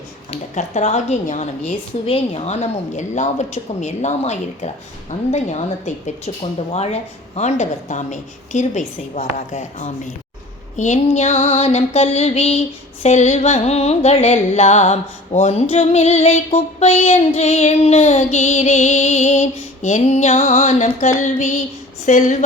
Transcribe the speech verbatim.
அந்த கர்த்தராகிய ஞானம், இயேசுவே ஞானமும் எல்லாவற்றுக்கும் எல்லாமாய் இருக்கிறார். அந்த ஞானத்தை பெற்றுக்கொண்டு வாழ ஆண்டவர் தாமே கிருபை செய்வாராக. ஆமென். என் ஞானம் கல்வி செல்வங்களெல்லாம் ஒன்றுமில்லை குப்பை என்று எண்ணுகிறேன். என் ஞானம் கல்வி செல்வ